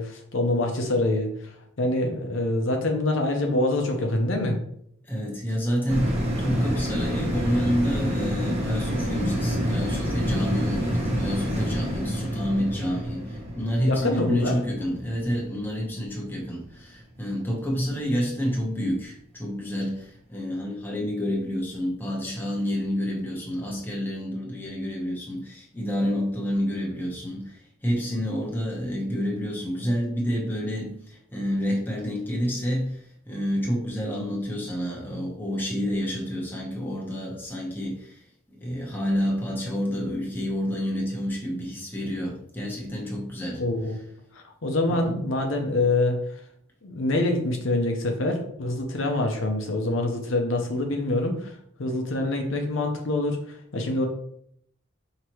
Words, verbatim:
Dolmabahçe Sarayı. Yani e, zaten bunlar ayrıca Boğaz'a da çok yakın değil mi? Evet ya zaten Topkapı Sarayı onun yanında e, Ayasofya Müzesi, Ayasofya Camii olarak, Ayasofya Camii, Sultanahmet Camii. Bunlar hepsi Yakın mı birbirine çok bunlar? yakın. Evet evet bunlar hepsine çok yakın. Yani Topkapı Sarayı gerçekten çok büyük, çok güzel. E, hani haremi görebiliyorsun, padişahın yerini görebiliyorsun, askerlerin durduğu yeri görebiliyorsun, idare noktalarını görebiliyorsun. Hepsini orada e, görebiliyorsun. Güzel bir de böyle e, rehber denk gelirse e, çok güzel anlatıyor sana. O, o şeyi de yaşatıyor sanki orada sanki e, hala padişah orada ülkeyi oradan yönetiyormuş gibi bir his veriyor. Gerçekten çok güzel. Oo. O zaman madem e, neyle gitmiştin önceki sefer? Hızlı tren var şu an mesela. O zaman hızlı tren nasıldı bilmiyorum. Hızlı trenle gitmek mantıklı olur. Ya şimdi o